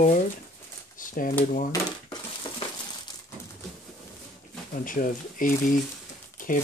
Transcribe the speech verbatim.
board, standard one. Bunch of A V